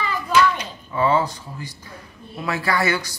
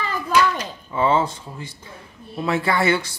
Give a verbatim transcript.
I got it. Oh, so he's... Oh my God, he looks